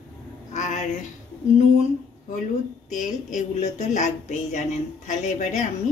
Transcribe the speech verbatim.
আর নুন, হলুদ, তেল এগুলো তো লাগবেই জানেন। তাহলে এবারে আমি